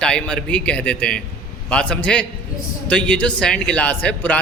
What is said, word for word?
Timer भी कह देते हैं। बात समझे? तो ये जो सैंड गिलास है पुराने